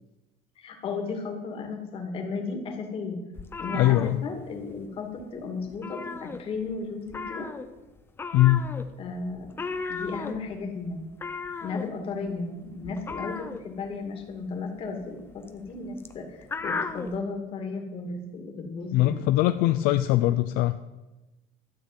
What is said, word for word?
آه، دي خلطة أنا بصراحة ما دي الأساسية، إن ايوه. عارفة ال الخلطة بتبقى مضبوطة وبتبقى creamy وjuicy كده. امم. آآ دي أهم حاجة فيها، إنها تبقى طرية. الناس في الأول كانت بتحبها اللي هي ناشفة متماسكة، بس الفترة دي الناس بقت بتفضّلها طرية خالص بال بالبُز ما أنا يعني. بافضّلها تكون صايصة برضه بصراحة.